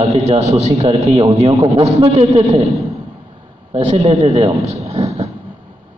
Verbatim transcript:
आके जासूसी करके यहूदियों को मुफ्त में देते थे, पैसे लेते थे हमसे।